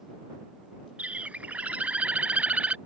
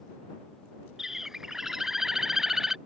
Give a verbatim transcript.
(no speech)